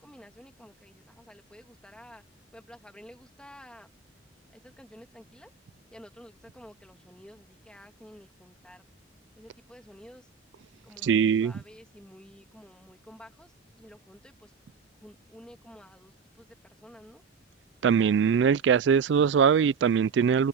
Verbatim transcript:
combinación y como que dices, ah, o sea, le puede gustar a, por ejemplo, a Sabrina le gusta estas canciones tranquilas y a nosotros nos gusta como que los sonidos así que hacen y juntar ese tipo de sonidos como muy Sí, suaves y muy, como muy con bajos y lo junto y pues jun- une como a dos tipos de personas, ¿no? también el que hace eso suave y también tiene algo